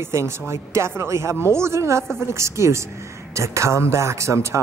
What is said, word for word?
thing, so I definitely have more than enough of an excuse to come back sometime.